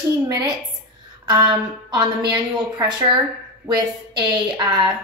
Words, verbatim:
fifteen minutes um, on the manual pressure with a uh,